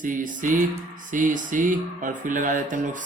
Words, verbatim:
सी सी सी सी और फिर लगा देते हैं हम लोग